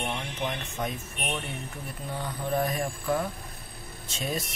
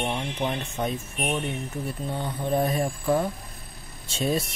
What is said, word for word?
one point five four into कितना हो रहा है आपका छः